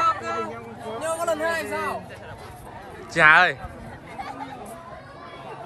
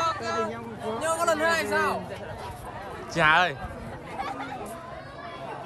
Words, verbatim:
Nhưng có lần hai sao? Trà ơi.